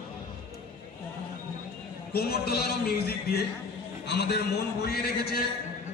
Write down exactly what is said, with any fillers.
কোমরতলারও music দিয়ে আমাদের মন ভরিয়ে রেখেছে।